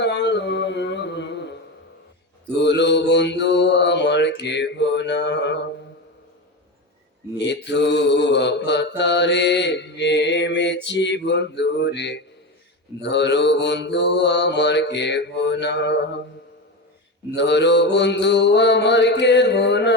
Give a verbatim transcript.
তুলো বন্ধু আমার কেহ না, নিথুয়া পাতারে নেমেছি বন্ধুরে, ধরো বন্ধু আমার কেহ না, ধরো বন্ধু আমার কেহ না।